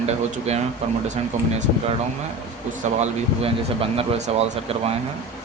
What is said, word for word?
हो चुके हैं परमुटेशन कॉम्बिनेशन कर रहा हूँ मैं। कुछ सवाल भी हुए हैं, जैसे बंदर वाले सवाल सर करवाए हैं।